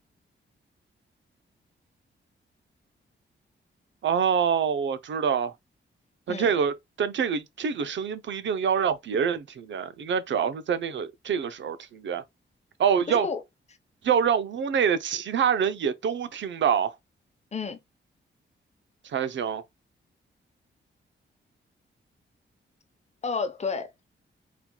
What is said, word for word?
哦，我知道。但这嗯，个，但这个这个声音不一定要让别人听见，应该只要是在那个这个时候听见。哦，要可是我，要让屋内的其他人也都听到嗯，才行。哦，对，